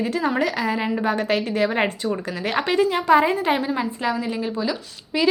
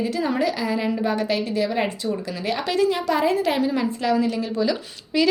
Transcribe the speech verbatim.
ചെയ്തിട്ട് നമ്മൾ രണ്ട് ഭാഗത്തായിട്ട് ഇതേപോലെ അടിച്ചു കൊടുക്കുന്നുണ്ട്. അപ്പോൾ ഇത് ഞാൻ പറയുന്ന ടൈമിന് മനസ്സിലാവുന്നില്ലെങ്കിൽ പോലും വീഡിയോ